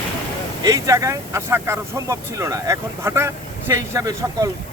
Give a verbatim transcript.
এই জায়গায় আসা কারো সম্ভব ছিল না। এখন ভাটা সেই হিসাবে সকল